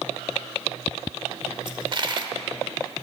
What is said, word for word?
(no speech)